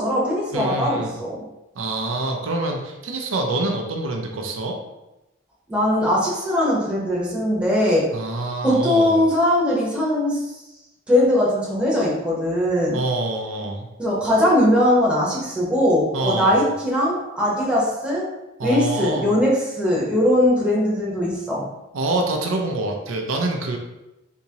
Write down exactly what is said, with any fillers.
나랑 테니스화가 따로 음, 있어. 아, 그러면 테니스화 너는 어떤 브랜드 거 써? 나는 아식스라는 브랜드를 쓰는데 아, 보통 어, 사람들이 사는 스- 브랜드가 좀 정해져 어, 있거든. 어, 그래서 가장 유명한 건 아식스고 뭐 어, 나이키랑 아디다스, 윌슨, 어, 요넥스 이런 브랜드들도 있어. 어, 다 들어본 것 같아. 나는 그